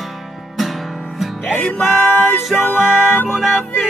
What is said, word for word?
Quem mais eu amo na vida